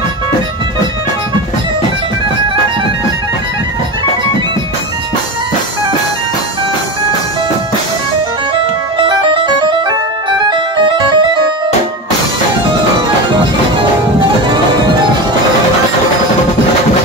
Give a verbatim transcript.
(no speech)